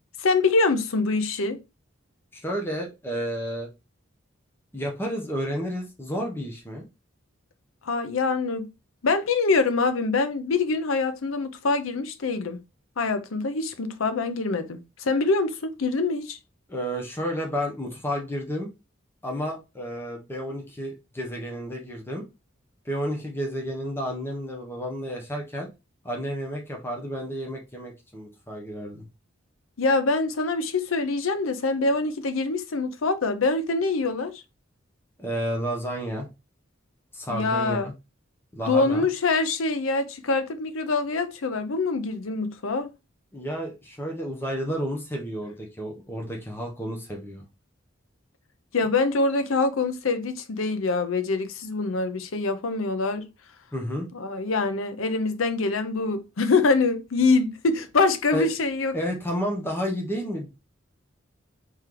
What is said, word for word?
Sen biliyor musun bu işi? Şöyle eee, yaparız, öğreniriz. Zor bir iş mi? Ha, yani ben bilmiyorum abim. Ben bir gün hayatımda mutfağa girmiş değilim. Hayatımda hiç mutfağa ben girmedim. Sen biliyor musun? Girdin mi hiç? Eee, şöyle ben mutfağa girdim ama eee, B on iki gezegeninde girdim. B on iki gezegeninde annemle ve babamla yaşarken annem yemek yapardı. Ben de yemek yemek için mutfağa girerdim. Ya ben sana bir şey söyleyeceğim de sen B on ikide girmişsin mutfağa da. B on ikide ne yiyorlar? Eee, lazanya, Ya sardunya, lahana. donmuş her şey ya çıkartıp mikrodalgaya atıyorlar. Bu mu girdin mutfağa? Ya şöyle uzaylılar onu seviyor oradaki o- oradaki halk onu seviyor. Ya bence oradaki halk onu sevdiği için değil ya. Beceriksiz bunlar bir şey yapamıyorlar. Hı hı. Aa, yani elimizden gelen bu. Hani yiyin. Başka bir E, şey yok. e tamam daha iyi değil mi?